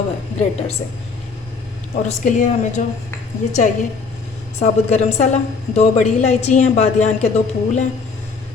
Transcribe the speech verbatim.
Greater से। और उसके लिए हमें जो ये चाहिए साबुत गरम मसाला, दो बड़ी इलायची हैं, बादियान के दो फूल हैं,